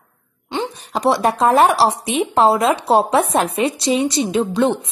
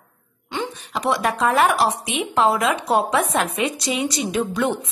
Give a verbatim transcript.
അപ്പോൾ the color of the powdered copper sulfate change into blue.